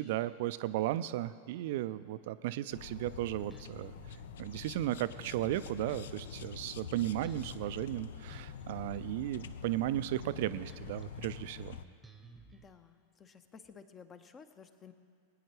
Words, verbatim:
да, поиска баланса и вот относиться к себе тоже вот э, действительно как к человеку, да, то есть с пониманием, с уважением а, и пониманием своих потребностей, да, вот прежде всего. Да, слушай, спасибо тебе большое за то, что ты